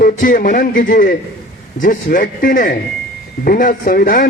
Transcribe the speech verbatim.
सोचिए, मनन कीजिए, जिस व्यक्ति ने बिना संविधान